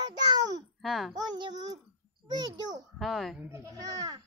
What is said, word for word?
हा होय